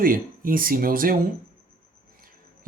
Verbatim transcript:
E em cima é o Z um